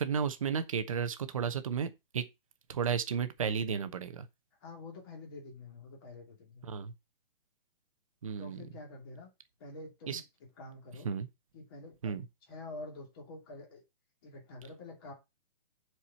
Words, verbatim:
फिर ना उसमें ना केटरर्स को थोड़ा-सा तुम्हें एक थोड़ा एस्टीमेट पहले ही देना पड़ेगा। हाँ वो तो पहले दे देंगे, वो तो पहले दे देंगे। हाँ। तो फिर क्या कर देना, पहले तुम इस एक काम करो कि पहले छह और दोस्तों को इकट्ठा करो, पहले का